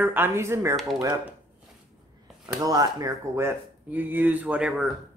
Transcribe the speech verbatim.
I'm using Miracle Whip. There's a lot Miracle Whip. You use whatever